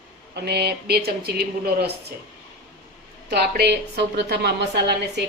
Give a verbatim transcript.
અને બે ચમચી લીંબુનો રસ છે. તો આપણે સૌપ્રથમ આ મસાલાને શેક